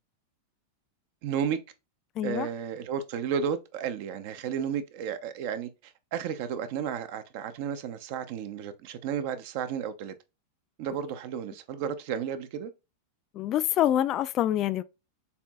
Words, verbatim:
نومِك أيوه. آآ اللي هو القيلولة دوّة أقل، يعني هيخلّي نومِك يع يعني آخرِك هتبقى تنامي ع هت هتنامي مثلًا على الساعة اتنين مش هت مش هتنامي بعد الساعة اتنين أو تلاتة ده برضه حل مناسب، هل جرّبتِ تعمليه قبل كده؟ بُص، هو أنا أصلًا يعني